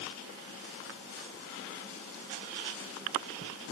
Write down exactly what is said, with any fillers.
(no speech)